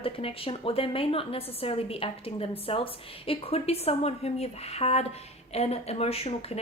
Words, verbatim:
the connection, or they may not necessarily be acting themselves. It could be someone whom you've had an emotional connection